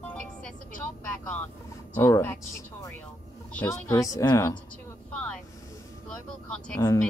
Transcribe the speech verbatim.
Accessibility. Talk back on. Talk Alright. Back tutorial. Let's press R. And